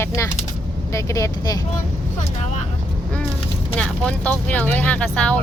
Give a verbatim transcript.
ดนะแดดกระเด็ดแท้ๆฝนฝนระวังอืมเนี่ยฝนตกพี่น้องเอ้ยห้ากระเซ้า